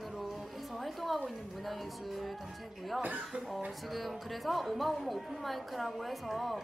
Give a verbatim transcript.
으로 해서 활동하고 있는 문화예술 단체고요. 어, 지금 그래서 오마오마 오픈마이크라고 해서